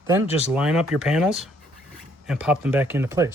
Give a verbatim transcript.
Then just line up your panels and pop them back into place.